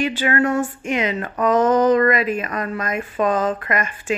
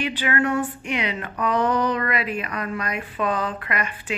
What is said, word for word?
journals in already on my fall crafting.